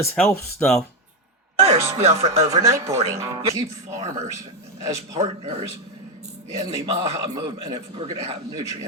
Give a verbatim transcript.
this health stuff. First, we offer overnight boarding. Keep farmers as partners in the Maha movement if we're going to have nutrients.